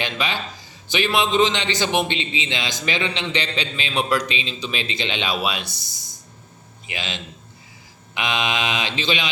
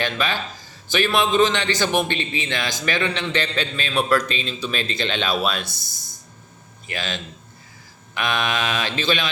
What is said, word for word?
Yan ba? So yung mga guro natin sa buong Pilipinas, meron ng DepEd memo pertaining to medical allowance. Yan. Uh, hindi ko lang